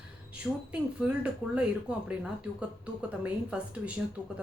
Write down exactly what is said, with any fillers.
shooting ஃபீல்டுக்குள்ளே இருக்கும் அப்படின்னா தூக்க தூக்கத்தை மெயின் ஃபஸ்ட்டு விஷயம் தூக்கத்தை